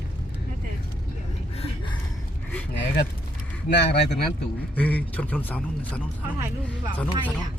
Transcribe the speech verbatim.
แล้วแต่เกี่ยวเลยไงก็หน้าอะไรตรงนั้นตู่เฮ้ยชนชนสาวนุ่นสาวนุ่นเขาถ่ายรูปหรือเปล่าสาวนุ่นสาวนุ่น